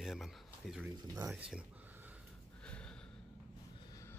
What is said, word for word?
Yeah, man, these rooms are nice, you know.